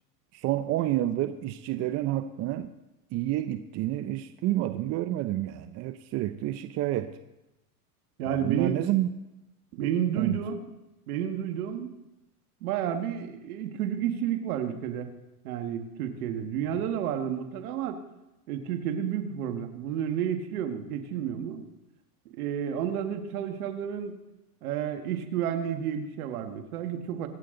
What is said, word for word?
Son on yıldır işçilerin hakkının iyiye gittiğini hiç duymadım, görmedim yani. Hep sürekli şikayet. Yani Bunlar ne benim zaman? benim Evet. duyduğum benim duyduğum bayağı bir e, çocuk işçilik var ülkede. Yani Türkiye'de. Dünyada da vardır mutlaka ama e, Türkiye'de büyük bir problem. Bunun önüne geçiliyor mu? Geçilmiyor mu? E, ondan da çalışanların e, iş güvenliği diye bir şey var mesela ki çok